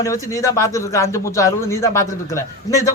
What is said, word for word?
வச்சு நீ தான் பார்த்துட்டு இருக்க, அஞ்சு மூச்சு அறுபது நீ தான் பார்த்துட்டு இருக்கிற. இன்னைக்கு